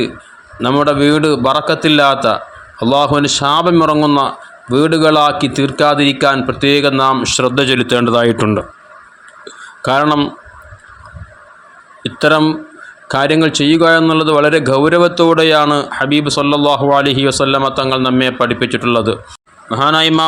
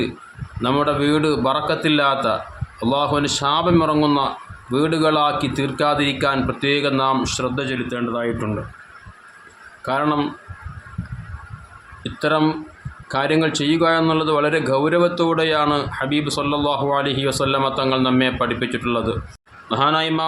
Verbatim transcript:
നമ്മുടെ വീട് ബറക്കത്തില്ലാത്ത അള്ളാഹുവിന് ശാപമിറങ്ങുന്ന വീടുകളാക്കി തീർക്കാതിരിക്കാൻ പ്രത്യേകം നാം ശ്രദ്ധ ചെലുത്തേണ്ടതായിട്ടുണ്ട്. കാരണം ഇത്തരം കാര്യങ്ങൾ ചെയ്യുക എന്നുള്ളത് വളരെ ഗൗരവത്തോടെയാണ് ഹബീബ് സല്ലല്ലാഹു അലൈഹി വസല്ലമ തങ്ങൾ നമ്മെ പഠിപ്പിച്ചിട്ടുള്ളത്. മഹാനായ